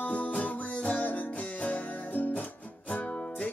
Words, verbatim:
without a care.